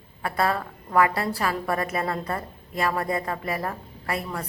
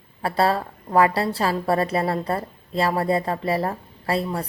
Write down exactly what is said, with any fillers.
आता वाटण छान परतल्यानंतर यामध्ये आता आपल्याला काही मस